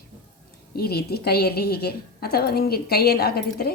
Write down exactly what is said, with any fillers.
ಈ ರೀತಿ ಕೈಯಲ್ಲಿ ಹೀಗೆ, ಅಥವಾ ನಿಮಗೆ ಕೈಯಲ್ಲಿ ಆಗದಿದ್ದರೆ